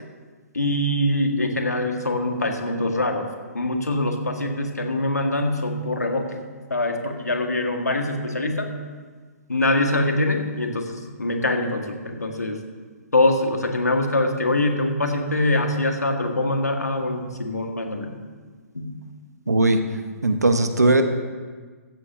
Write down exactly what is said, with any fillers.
y en general son padecimientos raros. Muchos de los pacientes que a mí me mandan son por rebote, o sea, es porque ya lo vieron varios especialistas, nadie sabe qué tiene y entonces me cae mi consulta. Entonces, todos, o sea, quien me ha buscado es que, oye, tengo un paciente así, así, ¿te lo puedo mandar? Ah, bueno, Simón, mándame. Uy, entonces tú eres